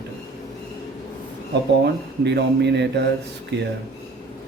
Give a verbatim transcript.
upon denominator square.